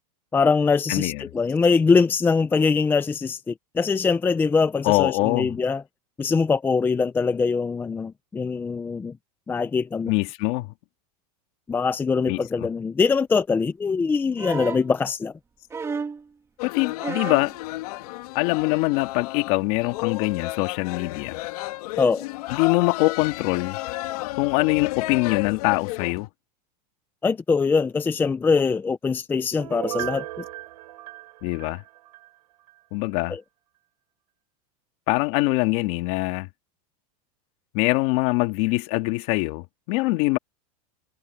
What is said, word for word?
Parang Ano narcissistic 'yun? ba, yung may glimpse ng pagiging narcissistic. Kasi siyempre 'di ba 'pag sa social Oo. media, gusto mo papuri lang talaga yung ano, yung nakikita mo. Mismo. Baka siguro may Mismo. pagkagano'n, hindi naman totally, eh, ano lang may bakas lang. Pati 'di ba, alam mo naman na 'pag ikaw meron kang ganiyan social media Oo. hindi mo makokontrol kung ano yung opinyon ng tao sa'yo. Ay totoo 'yan, kasi siyempre open space 'yan para sa lahat, eh. 'Di ba? Kumbaga Ay parang ano lang 'yan, eh, na merong mga magdi-disagree sa'yo, meron din ma